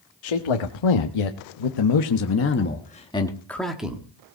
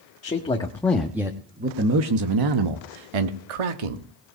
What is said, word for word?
shaped like a plant, yet with the motions of an animal, and cracking,